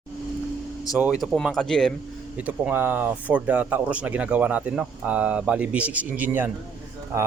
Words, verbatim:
So ito po mga ka-G M, ito pong uh, Ford uh, Taurus na ginagawa natin, no. Uh, bali B six engine yan.